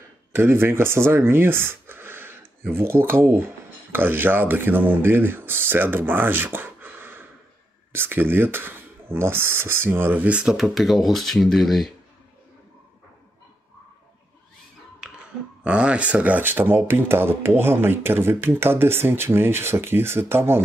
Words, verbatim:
Então ele vem com essas arminhas. Eu vou colocar o cajado aqui na mão dele, o cedro mágico de esqueleto. Nossa senhora, vê se dá pra pegar o rostinho dele aí. Ai, Sagat, tá mal pintado. Porra, mas quero ver pintado decentemente isso aqui. Você tá maluco.